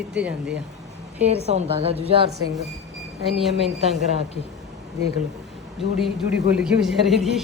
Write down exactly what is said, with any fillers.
ਦਿੱਤੇ ਜਾਂਦੇ ਆ। ਫੇਰ ਸੌਂਦਾ ਗਾ ਜੁਝਾਰ ਸਿੰਘ ਇੰਨੀਆਂ ਮਿਹਨਤਾਂ ਕਰਾ ਕੇ। ਦੇਖ ਲਓ ਜੂੜੀ ਜੂੜੀ ਖੁੱਲ ਗਈ ਵਿਚਾਰੇ ਦੀ।